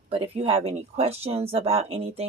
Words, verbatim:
But if you have any questions about anything